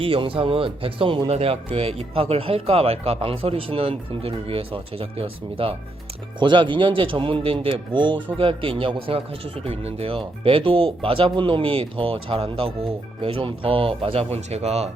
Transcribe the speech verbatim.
이 영상은 백석문화대학교에 입학을 할까 말까 망설이시는 분들을 위해서 제작되었습니다. 고작 이 년제 전문대인데 뭐 소개할 게 있냐고 생각하실 수도 있는데요. 매도 맞아본 놈이 더 잘 안다고 매 좀 더 맞아본 제가